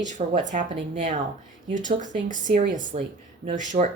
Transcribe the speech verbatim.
for what's happening now. You took things seriously. No short